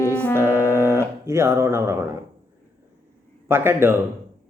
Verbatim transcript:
ఇది ఆరోహణ అవరోహణ. పకడ్